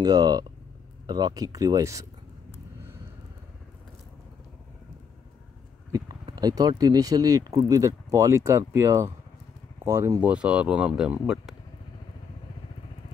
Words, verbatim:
A rocky crevice. It, I thought initially it could be that Polycarpia corymbosa or one of them, but